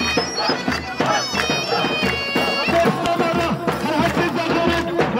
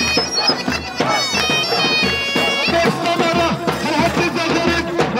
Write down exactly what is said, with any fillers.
(no speech)